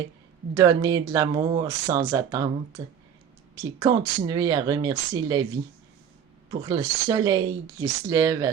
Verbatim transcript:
donner de l'amour sans attente, puis continuer à remercier la vie pour le soleil qui se lève à